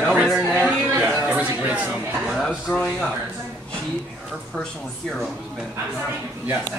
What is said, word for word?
No internet. Yeah, it was a great song. When I was growing up, she, her personal hero was Ben. Yeah.